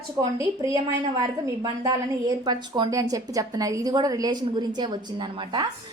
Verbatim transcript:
ఏర్పరచుకోండి, ప్రియమైన వారితో మీ బంధాలను ఏర్పరచుకోండి అని చెప్పి చెప్తున్నారు. ఇది కూడా రిలేషన్ గురించే వచ్చిందనమాట.